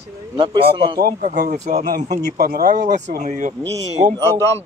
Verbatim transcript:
Написано... А потом, как говорится, она ему не понравилась, он ее скомкал.